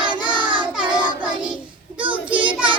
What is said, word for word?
तळपली दुखिता